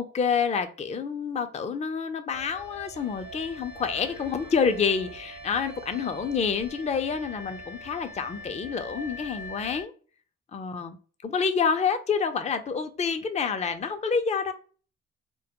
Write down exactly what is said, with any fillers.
ô kê là, kiểu, bao tử nó nó báo á, xong rồi cái hổng khỏe cái cũng hổng chơi được gì. Đó, nó cũng ảnh hưởng nhiều đến chuyến đi á, nên là mình cũng khá là chọn kỹ lưỡng những cái hàng quán. Ờ, cũng có lý do hết chứ đâu phải là tui ưu tiên cái nào là nó hông có lý do đâu.